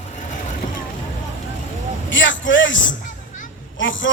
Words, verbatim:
E a coisa ocorre